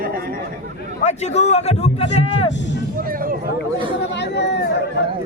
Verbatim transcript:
চিকু আগে ঢুকতে দে।